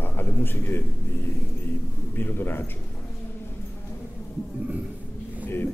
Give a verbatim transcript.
alle musiche di, di Pino Donaggio. E